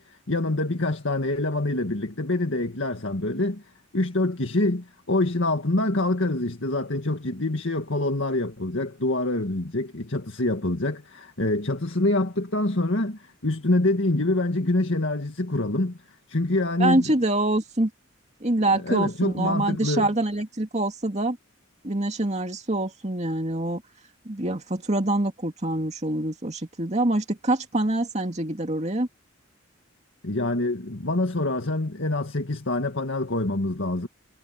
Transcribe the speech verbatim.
Yanında birkaç tane elemanıyla birlikte beni de eklersen böyle üç dört kişi o işin altından kalkarız işte. Zaten çok ciddi bir şey yok. Kolonlar yapılacak, duvar örülecek, çatısı yapılacak. E, çatısını yaptıktan sonra üstüne dediğin gibi bence güneş enerjisi kuralım. Çünkü yani Bence de olsun. İlla ki evet olsun. çok Normal mantıklı. dışarıdan elektrik olsa da güneş enerjisi olsun yani. O ya faturadan da kurtarmış oluruz o şekilde. Ama işte kaç panel sence gider oraya? Yani bana sorarsan en az sekiz tane panel koymamız lazım.